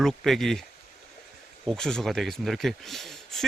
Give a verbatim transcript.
블록백이 옥수수가 되겠습니다. 이렇게 수